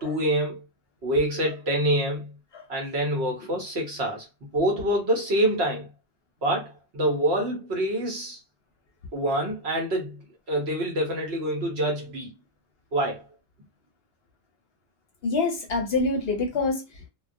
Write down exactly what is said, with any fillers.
two a m, wakes at ten a m, and then work for six hours. Both work the same time, but the world praise one, and the uh, they will definitely going to judge B. Why? Yes, absolutely. Because